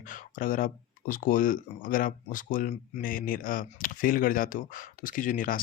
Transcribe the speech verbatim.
और अगर आप उस गोल अगर आप उस गोल में फेल कर जाते हो तो उसकी जो निराशा